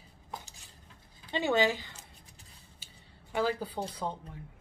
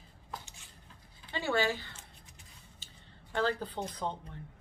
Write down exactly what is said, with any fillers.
Anyway, I like the full salt one.